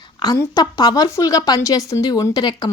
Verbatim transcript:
అంత పవర్ఫుల్గా పనిచేస్తుంది ఒంటె రెక్క